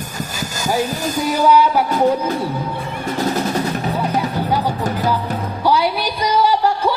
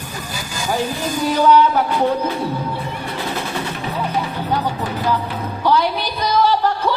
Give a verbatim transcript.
ไอ้นี่ชื่อว่าบักบุญข้าบักบุญพี่น้องคอยมีซื้อว่าบัก